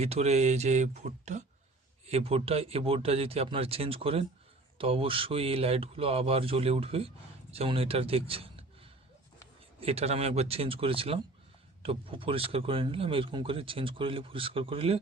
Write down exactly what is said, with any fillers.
ভিতরে এই যে বোর্ডটা, এই বোর্ডটা এই বোর্ডটা যদি আপনারা চেঞ্জ করেন তো অবশ্যই এই লাইটগুলো আবার জ্বলে উঠবে, যেমন এটার দেখছেন। এটার আমি একবার চেঞ্জ করেছিলাম, তো পরিষ্কার করে নিলাম। এরকম করে চেঞ্জ করলে পরিষ্কার করলে